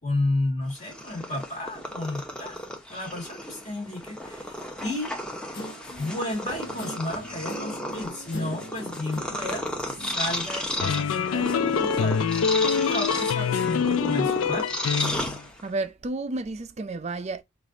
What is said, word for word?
con, no sé, con el papá, con, con la persona que usted indique, y vuelva y consuma lo que haya consumido. Si no, pues bien pueda, salga de este. A ver, tú me dices que me vaya